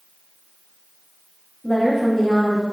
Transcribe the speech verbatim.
Letter from the Honorable